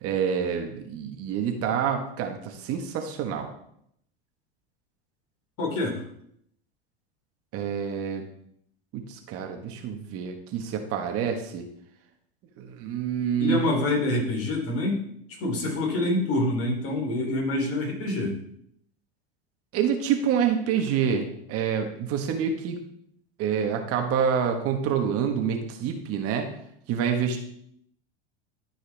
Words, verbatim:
É, e ele tá, cara, tá sensacional. Qual que é? É, putz, cara, deixa eu ver aqui se aparece. Ele é Hum, uma vibe R P G também? Tipo, você falou que ele é em turno, né? Então eu, eu imagino R P G. ele é tipo um R P G. É, você meio que é, acaba controlando uma equipe, né? Que vai investir